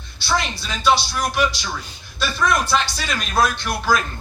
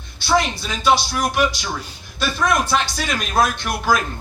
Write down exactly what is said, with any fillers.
Trains and industrial butchery. The thrill taxidermy roadkill brings.